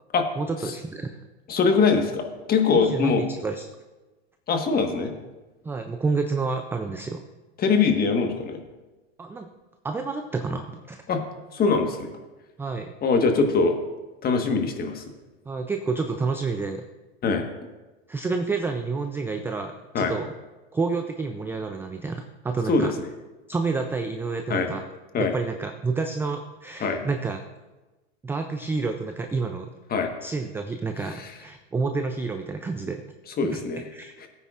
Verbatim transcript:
もうちょっとですね。それぐらいですか？結構23日もがですか？う、あ、そうなんですね。はい。もう今月のあるんですよ。テレビでやるんですかね。あ、なんか、アベマだったかな？あ、そうなんですね。はい。あ、じゃあちょっと楽しみにしてます。はい。結構ちょっと楽しみで、はい。さすがにフェザーに日本人がいたら、ちょっとはい。工業的にも盛り上がるな、みたいな。あとなんか、そうですね。亀田対井上ってなはい。ると、やっぱりなんはい。か、昔の、はい。なんか、ダークヒーローとなんか、今の、はい。真のヒ、なんか、表のヒーローみたいな感じで、そうですね。